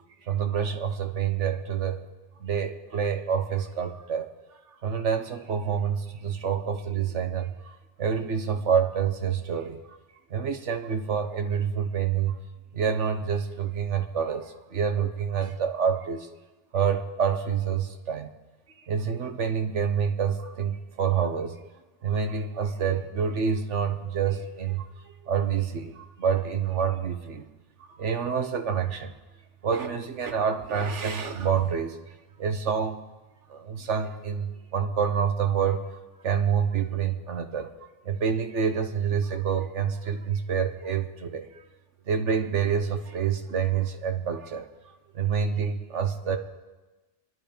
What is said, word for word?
from the brush of the painter to the day clay of a sculptor, from the dance of performance to the stroke of the designer. Every piece of art tells a story. When we stand before a beautiful painting, we are not just looking at colors, we are looking at the artist, heart, artificer's time. A single painting can make us think for hours, reminding us that beauty is not just in what we see, but in what we feel. A universal connection. Both music and art transcend boundaries. A song sung in one corner of the world can move people in another. A painting created centuries ago can still inspire awe today. They break barriers of race, language, and culture, reminding us that